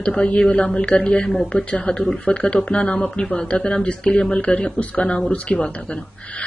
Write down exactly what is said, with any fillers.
दफ़ा ये वाला अमल कर लिया है मोहब्बत चाहत और उल्फत का, तो अपना नाम अपनी वालदा का नाम जिसके लिए अमल कर रहे हैं उसका नाम और उसकी वालदा का नाम